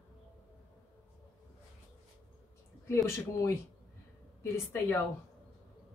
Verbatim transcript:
Хлебушек мой перестоял